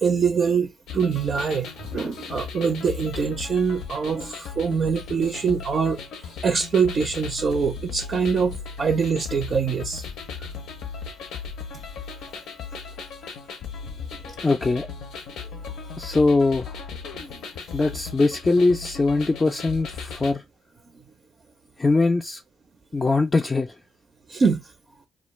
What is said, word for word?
illegal to lie uh, with the intention of manipulation or exploitation. So it's kind of idealistic, I guess. Okay, so that's basically seventy percent for humans gone to jail.